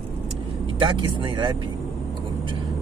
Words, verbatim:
I tak jest najlepiej. Kurczę.